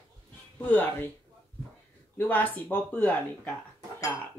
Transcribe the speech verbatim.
เปื่อเลยหรือว่าสีบ่เปื่อนี่กะกะ